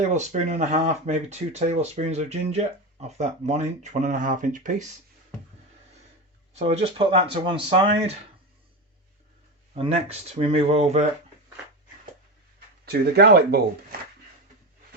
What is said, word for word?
tablespoon and a half, maybe two tablespoons of ginger off that one inch, one and a half inch piece. So I'll just put that to one side, and next we move over to the garlic bulb.